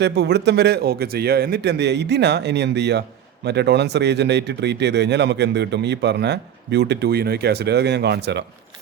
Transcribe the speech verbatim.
Step ഇവിടുത്തെ വരെ okay ചെയ്യുക. എന്നിട്ട് എന്ത് ചെയ്യുക, ഇതിനാ ഇനി എന്ത് ചെയ്യുക, മറ്റേ ടോളറൻസ് റീജൻ്റ് ആയിട്ട് ട്രീറ്റ് ചെയ്ത് കഴിഞ്ഞാൽ നമുക്ക് എന്ത് കിട്ടും, ഈ പറഞ്ഞ ബ്യൂട്ടി ടു ഇനോയിക് ആസിഡ്. അതൊക്കെ ഞാൻ കാണിച്ചു തരാം.